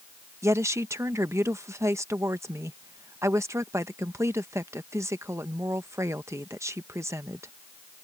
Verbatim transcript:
Yet as she turned her beautiful face towards me, I was struck by the complete effect of physical and moral frailty that she presented.